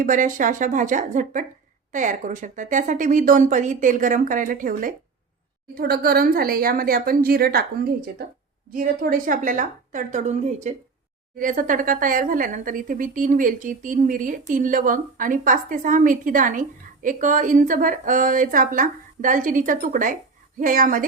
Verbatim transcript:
बऱ्याचशा अशा भाज्या झटपट तयार करू शकता। त्यासाठी मी दोन पळी तेल गरम करायला ठेवलंय। थोडं गरम झालंय, यामध्ये आपण जिरं टाकून घ्यायचे। तर जिरे थोडेसे आपल्याला तडतडून घ्यायचे। जिऱ्याचा तडका तयार झाल्यानंतर इथे मी तीन वेलची, तीन मिरी, तीन लवंग आणि पाच ते सहा मेथी दाणे, एक इंचभर याचा आपला दालचिनीचा तुकडा आहे, ह्या यामध्ये